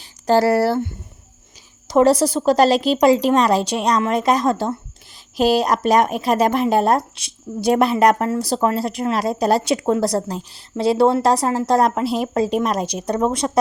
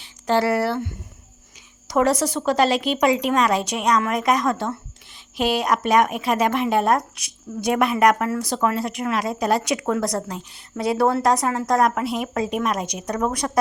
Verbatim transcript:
तर थोडंसं सुकत आलं की पलटी मारायचे. यामुळे काय होतं, हे आपल्या एखाद्या भांड्याला, जे भांडं आपण सुकवण्यासाठी ठेवणार आहे त्याला चिटकून बसत नाही. म्हणजे दोन तासानंतर आपण हे पलटी मारायचे. तर बघू शकता